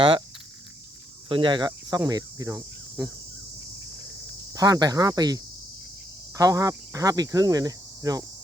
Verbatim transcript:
ส่วนใหญ่ก็สองเมตรพี่น้องผ่านไปห้าปีเข้าห้าห้าปีครึ่งเลยเนี่ยพี่น้อง